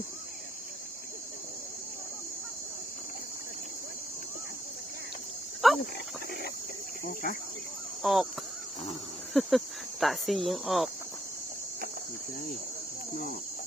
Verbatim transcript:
ออกออกตาซียังออก